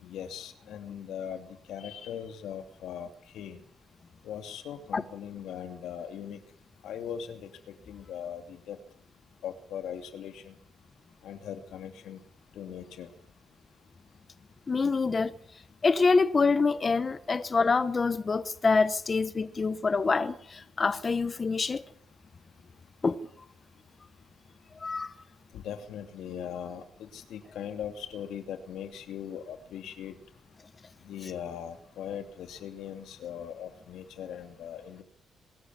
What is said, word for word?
Yes, and uh, the characters of uh, Kane was so compelling and uh, unique. I wasn't expecting uh, the depth of her isolation and her connection to nature. Me neither. It really pulled me in. It's one of those books that stays with you for a while after you finish it. Definitely, uh, it's the kind of story that makes you appreciate the uh, quiet resilience uh, of nature and uh, independence.